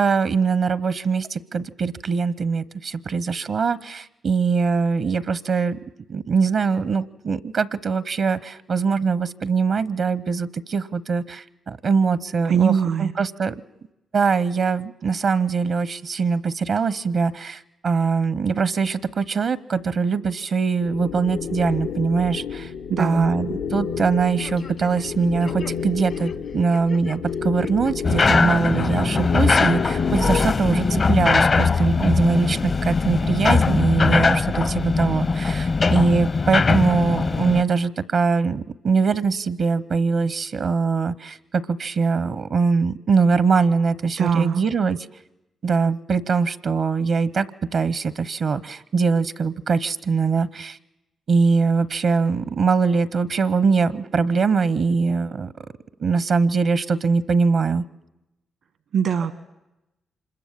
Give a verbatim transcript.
А, именно на рабочем месте, когда перед клиентами это всё произошло. И, э, я просто не знаю, ну, м, как это вообще возможно воспринимать, да, без вот таких вот, э, эмоций. Ох, ну Понимаю. просто, да, я на самом деле очень сильно потеряла себя. А, я просто еще такой человек, который любит всё и выполнять идеально, понимаешь? Да. А тут она еще пыталась меня хоть где-то, на меня подковырнуть, где-то мало ли я ошибусь, и хоть за что-то уже цеплялась. Просто, видимо, лично какая-то неприязнь или что-то типа того. И поэтому у меня даже такая неуверенность в себе появилась, а, как вообще, м, ну, нормально на это всё Да. реагировать. Да, при том, что я и так пытаюсь это всё делать как бы качественно, да. И вообще, мало ли это вообще во мне проблема, и, э, на самом деле я что-то не понимаю. Да.